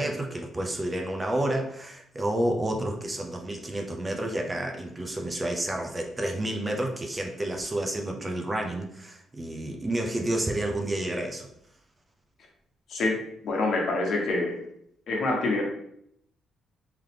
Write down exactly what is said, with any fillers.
metros, que los puedes subir en una hora, o otros que son dos mil quinientos metros, y acá incluso en mi ciudad hay cerros de tres mil metros que gente la sube haciendo trail running, y, y mi objetivo sería algún día llegar a eso. Sí, bueno, me parece que es una actividad